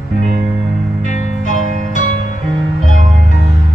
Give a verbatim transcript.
(no speech)